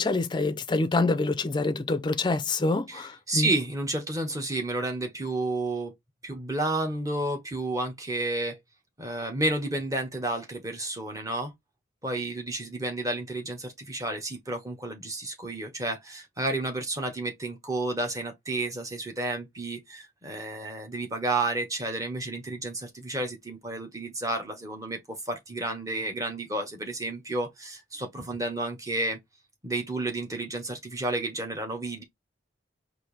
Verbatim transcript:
ceh li stai ti sta aiutando a velocizzare tutto il processo? Mh. Sì, in un certo senso sì, me lo rende più più blando, più anche, ehm, meno dipendente da altre persone, no, poi tu dici: "S dipendi dall'intelligenza artificiale", sì, però comunque la gestisco io, cioè magari una persona ti mette in coda, sei in attesa, sei ai suoi tempi, ehm, devi pagare, eccetera. Invece l'intelligenza artificiale se ti impari ad utilizzarla, secondo me può farti grande grandi cose. Per esempio, sto approfondendo anche dei tool di intelligenza artificiale che generano vidi